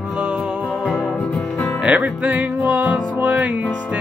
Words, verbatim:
Everything was wasted.